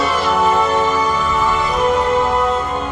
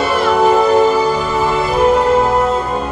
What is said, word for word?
(no speech)